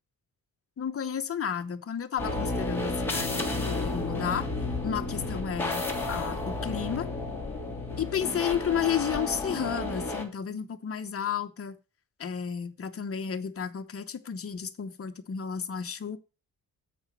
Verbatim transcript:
Não conheço nada. Quando eu estava considerando a cidade que eu queria me mudar, uma questão era a- o clima, e pensei em ir para uma região serrana, assim, talvez um pouco mais alta, para também evitar qualquer tipo de desconforto com relação à chuva.